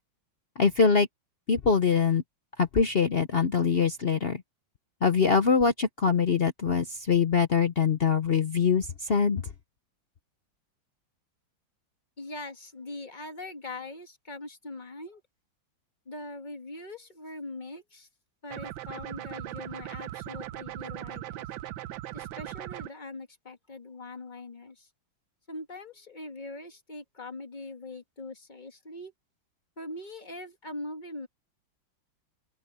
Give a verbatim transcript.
I feel like people didn't appreciate it until years later. Have you ever watched a comedy that was way better than the reviews said? Yes, the other guys comes to mind. The reviews were mixed, but I found the humor absolutely hilarious, especially the unexpected one-liners. Sometimes reviewers take comedy way too seriously. For me, if a movie